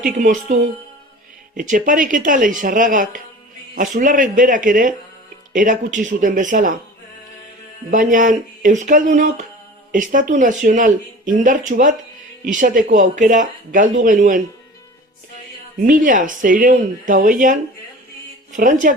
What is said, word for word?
tik moztu, Etxeparek eta Leizarragak, Azularrek berak ere erakutsi zuten bezala. Baina Euskaldunok estatu nazional indartsu bat izateko aukera galdu genuen. Mila seiehun eta hogeian Frantziako